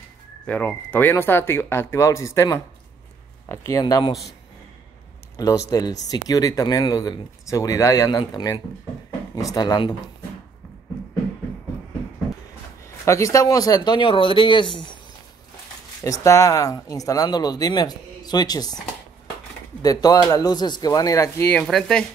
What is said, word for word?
pero todavía no está activado el sistema. Aquí andamos. Los del security también, los de seguridad ya andan también instalando. Aquí estamos, Antonio Rodríguez está instalando los dimmer switches de todas las luces que van a ir aquí enfrente.